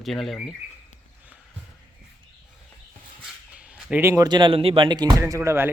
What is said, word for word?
ఒరిజినలే ఉంది, reading original ఉంది, బండికి ఇన్సూరెన్స్ కూడా వ్యాలిడ్.